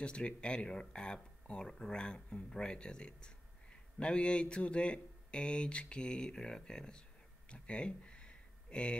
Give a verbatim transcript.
registry editor app or run regedit. Navigate to the H K, okay, okay. Uh,